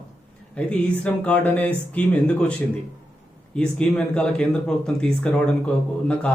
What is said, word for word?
అయితే ఈ శ్రమ్ కార్డ్ అనే స్కీమ్ ఎందుకు వచ్చింది, ఈ స్కీమ్ వెనకాల కేంద్ర ప్రభుత్వం తీసుకురావడానికి ఉన్న